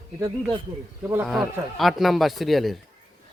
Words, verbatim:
এটা দুই দাঁত করে কেবল আট নাম্বার সিরিয়ালের।